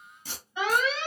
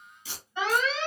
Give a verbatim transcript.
(no speech)